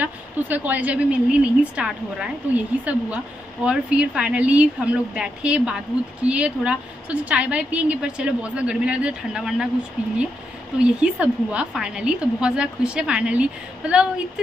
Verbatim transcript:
तो उसका कॉलेज अभी मेनली नहीं स्टार्ट हो रहा है। तो यही सब हुआ और फिर फाइनली हम लोग बैठे, बात बूत किए, थोड़ा सोचे चाय वाय पियेंगे, पर चलो बहुत ज़्यादा गर्मी लग रही है, ठंडा वंडा कुछ पी लिए। तो यही सब हुआ फाइनली। तो बहुत ज़्यादा खुश है फाइनली, मतलब इतने